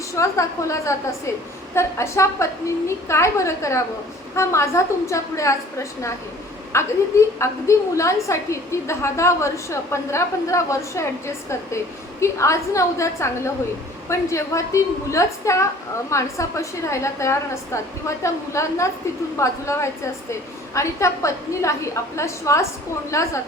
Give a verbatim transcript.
विश्वास दाखवला जात असेल तर अशा पत्नींनी काय बरं करावं, हा माझा तुमच्या पुढे आज प्रश्न आहे. अगदी अगदी मुलांसाठी ती दहा दहा वर्ष पंधरा पंधरा वर्ष ॲडजस्ट करते की आज ना उद्या चांगलं होईल, पण जेव्हा ती मुलंच त्या माणसापाशी राहायला तयार नसतात किंवा त्या मुलांनाच तिथून बाजूला व्हायचे असते आणि त्या पत्नीलाही आपला श्वास कोंडला जातो